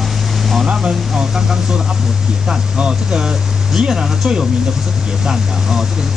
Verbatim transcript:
哦，他们哦刚刚说的阿婆铁蛋哦，这个日月潭呢最有名的不是铁蛋的哦，这个是